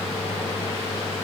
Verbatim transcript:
(no speech)